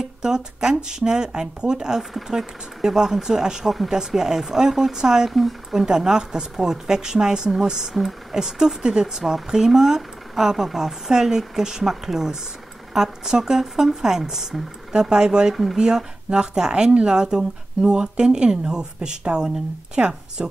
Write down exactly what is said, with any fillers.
dort ganz schnell ein Brot aufgedrückt. Wir waren so erschrocken, dass wir elf Euro zahlten und danach das Brot wegschmeißen mussten. Es duftete zwar prima, aber war völlig geschmacklos. Abzocke vom Feinsten. Dabei wollten wir nach der Einladung nur den Innenhof bestaunen. Tja, so